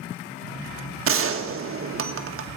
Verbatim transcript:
(no speech)